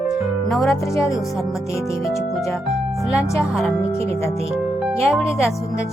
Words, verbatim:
नवरात्रीच्या दिवसांमध्ये देवीची पूजा फुलांच्या हारांनी केली जाते. यावेळी जास्वंदाची